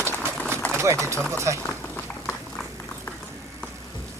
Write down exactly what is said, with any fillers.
难怪得传菠菜。